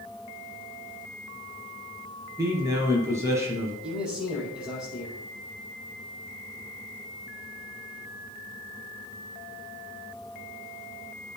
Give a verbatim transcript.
Being now in possession of... Give me the scenery, because I steer.